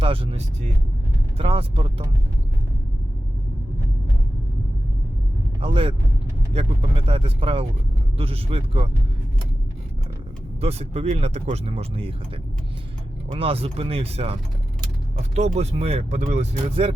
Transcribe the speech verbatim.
навантаженості транспортом. Але, як ви пам'ятаєте з правил, дуже швидко, досить повільно також не можна їхати. У нас зупинився автобус, ми подивилися в дзеркало.